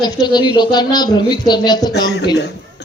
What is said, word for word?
लष्करधारी लोकांना भ्रमित करण्याचं काम केलं.